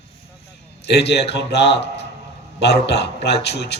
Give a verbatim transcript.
এই যে এখন রাত বারোটা প্রায় ছুঁই